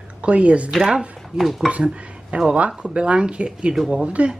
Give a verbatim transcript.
koji je zdrav i ukusan. Evo ovako, belanke idu ovde.